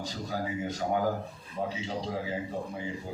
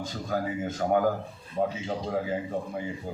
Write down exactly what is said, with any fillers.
सुखानी ने संभाला, बाकी का पूरा गैंग तो अपना ये